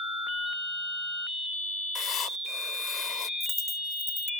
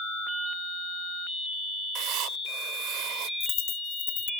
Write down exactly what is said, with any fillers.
(no speech)